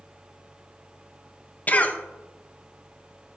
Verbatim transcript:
(no speech)